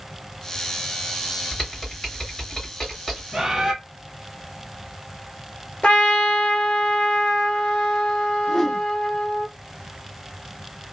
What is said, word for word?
(no speech)